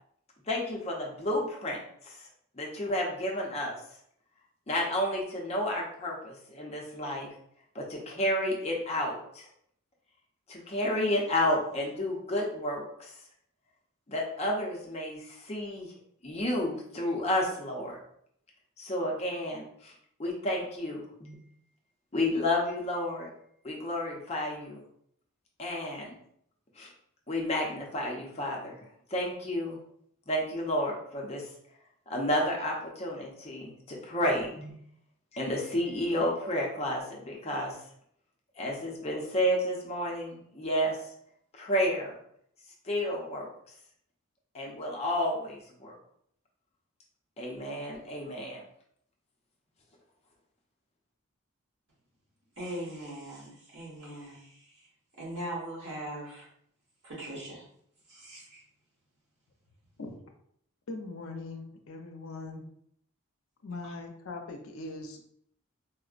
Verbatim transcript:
thank you for the blueprints that you have given us, not only to know our purpose in this life, but to carry it out, to carry it out and do good works that others may see you through us, Lord. So again, we thank you. We love you, Lord. We glorify you. And we magnify you, Father. Thank you. Thank you, Lord, for this another opportunity to pray in the C E O prayer closet, because as has been said this morning, yes, prayer still works and will always work. Amen. Amen. Amen. Amen. And now we'll have Patricia. Good morning, everyone. My topic is